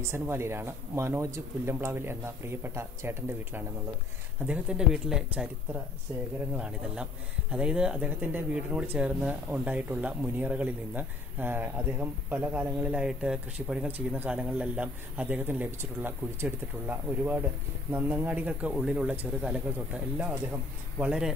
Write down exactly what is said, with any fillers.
ഈസൻവാലിയിലാണ്. മനോജ് പുല്ലംപ്ലാവിൽ എന്ന പ്രിയപ്പെട്ട ചേട്ടൻ്റെ വീട്ടിലാണെന്നുള്ളത്. അദ്ദേഹത്തിൻ്റെ വീട്ടിലെ ചരിത്ര ശേഖരങ്ങളാണിതെല്ലാം. അതായത് അദ്ദേഹത്തിൻ്റെ വീടിനോട് ചേർന്ന് ഉണ്ടായിട്ടുള്ള മുനിയറകളിൽ നിന്ന് അദ്ദേഹം പല കാലങ്ങളിലായിട്ട് കൃഷിപ്പണികൾ ചെയ്യുന്ന കാലങ്ങളിലെല്ലാം അദ്ദേഹത്തിന് ലഭിച്ചിട്ടുള്ള കുഴിച്ചെടുത്തിട്ടുള്ള ഒരുപാട് നന്നങ്ങാടികൾക്ക് ഉള്ളിലുള്ള ചെറുകാലങ്ങൾ തൊട്ട് എല്ലാം അദ്ദേഹം വളരെ